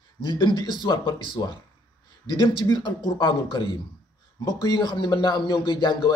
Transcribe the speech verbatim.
ñuy indi histoire par histoire di dem ci biir alquranul karim mbokk yi nga xam ne mën naa am ñoo ngi koy jàng